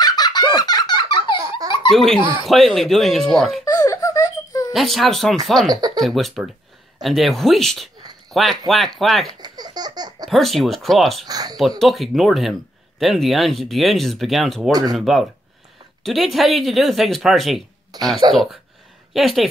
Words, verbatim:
doing quietly doing his work. "Let's have some fun," they whispered, and they wheeshed. Quack, quack, quack. Percy was cross, but Duck ignored him. Then the, ang the engines began to order him about. "Do they tell you to do things, Percy?" asked Duck. "Yes, they